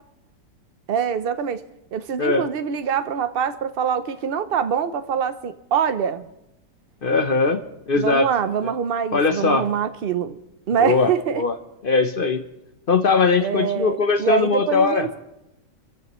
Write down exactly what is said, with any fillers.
É, exatamente. Eu preciso, É, inclusive, ligar para o rapaz para falar o que que não tá bom, para falar assim: olha, aham, vamos lá, exato. vamos É. arrumar Olha isso, vamos arrumar só. aquilo, né? Boa, boa. É isso aí. Então tá, mas a gente continua É, e conversando aí uma outra depois a gente. hora.